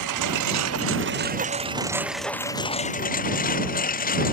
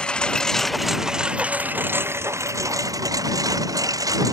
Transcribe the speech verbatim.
(no speech)